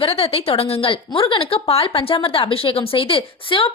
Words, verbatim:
விரதத்தை தொடங்குங்கள். முருகனுக்கு பால் பஞ்சாமிர்த அபிஷேகம் செய்து சிவப்பு